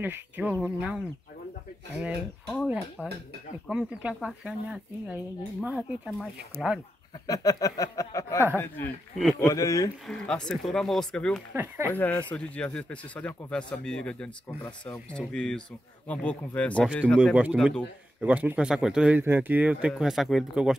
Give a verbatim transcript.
Estrovo não. Aí, oi rapaz, e como tu tá passando aqui? Aí ele disse, mas aqui tá mais claro. Entendi. Olha aí, acertou na mosca, viu? Pois é, seu Didi, às vezes precisa só de uma conversa amiga, de uma descontração, um é. sorriso, uma boa conversa. Gosto, eu, gosto muito, eu gosto muito de conversar com ele. Toda vez que vem aqui eu tenho que conversar com ele porque eu gosto